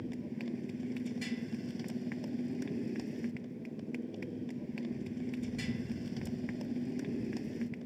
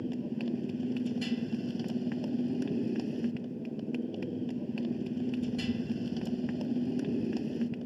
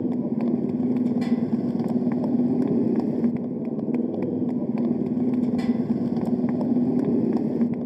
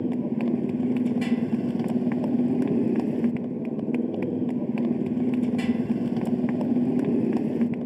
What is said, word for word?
(no speech)